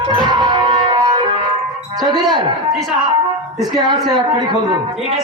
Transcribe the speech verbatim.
चौधरी इसके हाथ से आप कड़ी खोल दो।